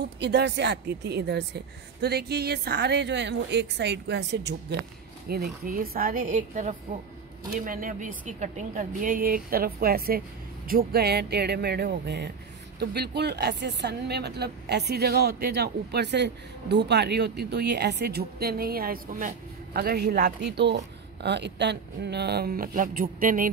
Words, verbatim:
धूप इधर से आती थी, इधर से। तो देखिए ये सारे जो है वो एक साइड को ऐसे झुक गए। ये देखिए ये सारे एक तरफ को, ये मैंने अभी इसकी कटिंग कर दी है, ये एक तरफ को ऐसे झुक गए हैं, टेढ़े मेढ़े हो गए हैं। तो बिल्कुल ऐसे सन में, मतलब ऐसी जगह होती है जहाँ ऊपर से धूप आ रही होती, तो ये ऐसे झुकते नहीं है। इसको मैं अगर हिलाती तो इतना मतलब झुकते नहीं।